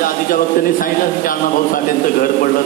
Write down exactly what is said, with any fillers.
आधीच्या वक्त्यांनी सांगितलं की अण्णाभाऊ साठेंचं घर पडलं.